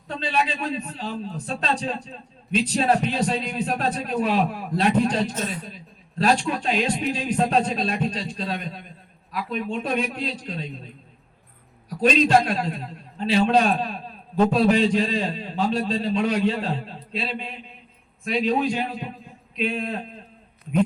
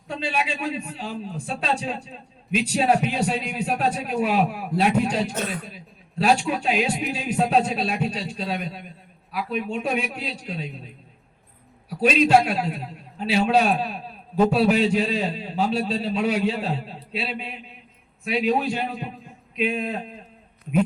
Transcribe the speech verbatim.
તમને લાગે કોઈ સત્તા છે વિછિયાના પીએસઆઈ ની એવી સત્તા છે કે હું લાઠીચાર્જ કરે, રાજકોટના એસપી ની એવી સત્તા છે કે લાઠીચાર્જ કરાવે? આ કોઈ મોટો વ્યક્તિએ જ કરાવ્યું નહીં, આ કોઈની તાકાત નથી. અને હમણાં ગોપાલભાઈ જ્યારે મામલતદારને મળવા ગયા હતા ત્યારે મેં સાહેબ એવું જાણ્યું હતું કે